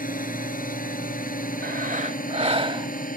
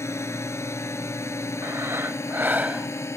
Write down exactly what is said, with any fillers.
(no speech)